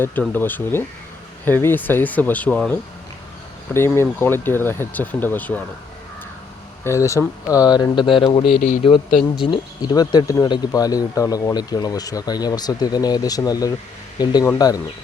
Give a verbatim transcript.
ഉണ്ട് പശുവിന്. Heavy size പശുവാണ്. പ്രീമിയം ക്വാളിറ്റി വരുന്ന എച്ച് എഫിൻ്റെ പശുവാണ്. ഏകദേശം രണ്ട് നേരം കൂടി ഒരു ഇരുപത്തഞ്ചിന് ഇരുപത്തെട്ടിനും ഇടയ്ക്ക് പാല് കിട്ടാനുള്ള ക്വാളിറ്റിയുള്ള പശുവാണ്. കഴിഞ്ഞ വർഷത്തിൽ തന്നെ ഏകദേശം നല്ലൊരു ബിൽഡിംഗ് ഉണ്ടായിരുന്നു.